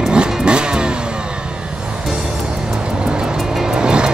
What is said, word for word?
(no speech)